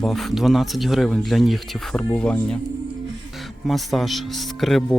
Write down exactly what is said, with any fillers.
дванадцять гривень для нігтів фарбування. Масаж скребо